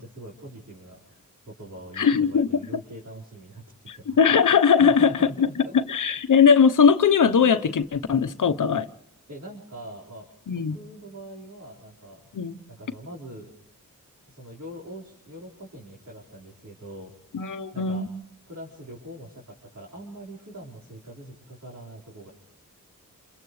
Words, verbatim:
すごいポジティブな言葉を言ってもらえたら余計楽しみになってきてえでもその国はどうやって決めたんですかお互い。えなんか、まあ、うん僕の場合はなんか、うん、なんかまずそのヨーロ、ヨーロッパ圏に行きたかったんですけど、うん、なんかプラス旅行もしたかったからあんまり普段の生活にかからないところが